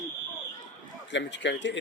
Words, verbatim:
La musicalité est